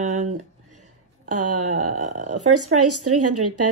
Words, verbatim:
uh, first price three hundred pesos.